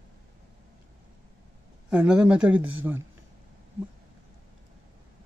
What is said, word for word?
Another method is this one.